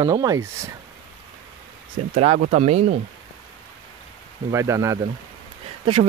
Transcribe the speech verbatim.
Não, mas se entrar água também não, não vai dar nada, não. Deixa eu ver.